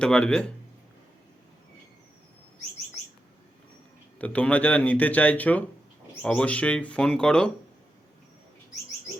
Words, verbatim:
করতে পারবে। তো তোমরা যারা নিতে চাইছো অবশ্যই ফোন করো।